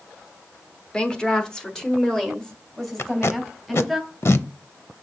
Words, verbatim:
Bank drafts for two millions. Was his coming up? Insta?